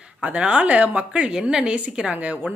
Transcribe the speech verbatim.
அதனால மக்கள் என்ன நேசிக்கிறாங்க?